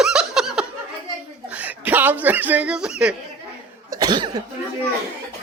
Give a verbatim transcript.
কাম শেষ হয়ে গেছে